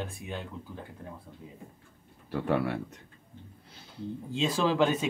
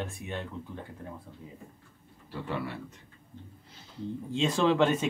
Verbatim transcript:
diversidad de culturas que tenemos en Riera. Totalmente. Y, y eso me parece